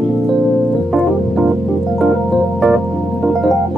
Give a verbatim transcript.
(no speech)